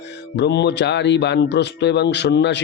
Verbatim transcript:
ব্রহ্মচারী বানপ্রস্থ এবং সন্ন্যাসী